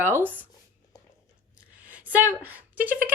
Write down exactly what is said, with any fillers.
girls. So, did you forget